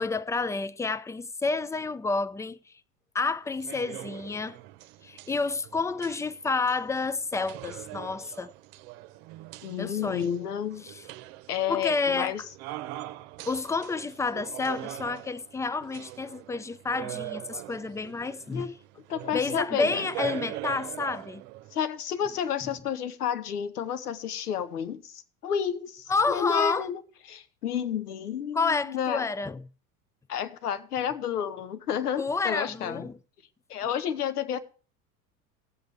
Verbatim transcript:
doida pra ler, que é A Princesa e o Goblin, A Princesinha e os Contos de Fadas Celtas. Nossa, meu sonho. É, Porque mas... os Contos de Fadas Celtas são aqueles que realmente tem essas coisas de fadinha, essas coisas bem mais... Bem, bem elementar, sabe? Se você gosta das coisas de fadinha, então você assistia Wings? Wings! Uhum. Menina. Qual é que tu era? É claro que era Bloom. Tu era Bloom? Hoje em dia eu devia